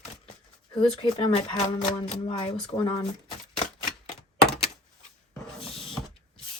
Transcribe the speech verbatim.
Who's creeping on my pile number ones and why? What's going on?